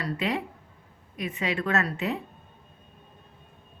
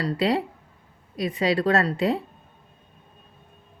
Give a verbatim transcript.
అంతే, ఈ సైడ్ కూడా అంతే.